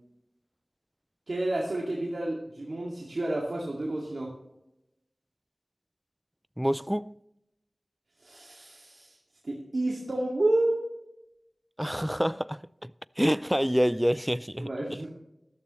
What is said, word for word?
Quelle est la seule capitale du monde située à la fois sur deux continents? Moscou? C'était Istanbul. Aïe, aïe, aïe, aïe. Ouais.